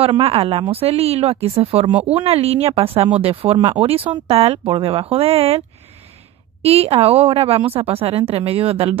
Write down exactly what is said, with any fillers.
forma, alamos el hilo, aquí se formó una línea, pasamos de forma horizontal por debajo de él y ahora vamos a pasar entre medio del